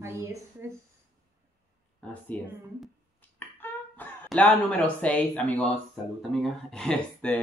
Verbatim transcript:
Ahí es, es... Así es. Uh-huh. La número seis, amigos. Salud, amiga. Este...